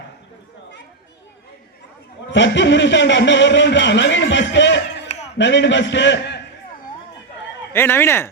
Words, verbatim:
சத்தி முடிச்சாங்க. அண்ணன் ஒரு round. Naveen first. Naveen first. ஏய் நவீன்